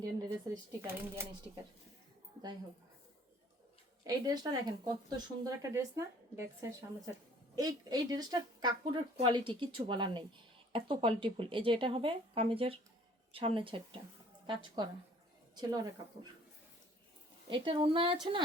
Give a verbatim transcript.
Indian ড্রেসের sticker, Indian sticker. যাই হোক, এই ড্রেসটা দেখেন কত সুন্দর একটা ড্রেস না, ব্যাক সাইড সামনে সাইড। এই এই ড্রেসটার কাপড়ের কোয়ালিটি কিচ্ছু বলার নেই, এত কোয়ালিটিফুল। এই যে এটা হবে কামিজের সামনের সাইডটা কাজ করা ছেলেরা কাপড়। এটার ওড়না আছে না,